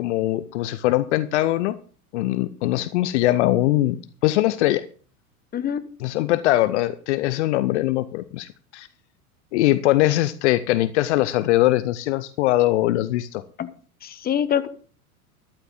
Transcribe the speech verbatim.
como, como si fuera un pentágono, un- o no sé cómo se llama, un, pues una estrella. Ujú. Es un pentágono, eh, te- es un nombre, no me acuerdo cómo se llama. Y pones este, canicas a los alrededores, no sé si lo has jugado o lo has visto. Sí, creo que